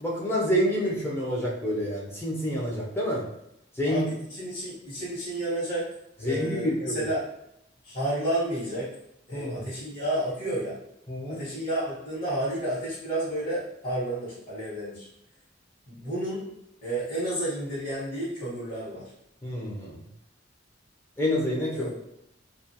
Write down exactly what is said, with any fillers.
bakımdan zengin bir kömür olacak böyle yani. Sinsin yanacak değil mi? Zengin. Abi için için, için, için yanacak. Zengin ee, bir mesela harlanmayacak. Ee, ateşin yağı akıyor ya. Hı. Ateşin yağı aktığında haliyle ateş biraz böyle harlanır, alevlenir. Bunun e, en aza indirgendiği kömürler var. Hmm. En aza inen kömür.